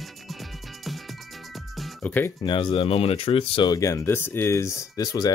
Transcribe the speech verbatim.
Okay, now's the moment of truth. So again, this is this was